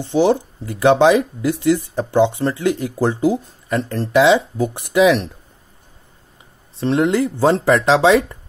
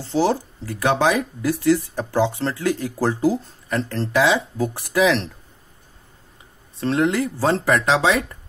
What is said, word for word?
four gigabyte. This is approximately equal to an entire book stand. Similarly, one petabyte